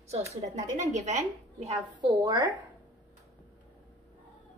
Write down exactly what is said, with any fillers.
So, sulat natin ang given. We have four